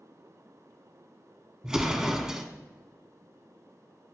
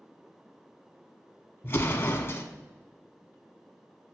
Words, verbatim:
(no speech)